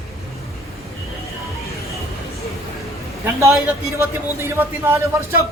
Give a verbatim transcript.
രണ്ടായിരത്തി ഇരുപത്തി മൂന്ന് ഇരുപത്തിനാല് വർഷം